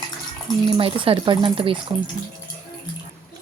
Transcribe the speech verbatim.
మేమైతే సరిపడినంత వేసుకుంటున్నాం.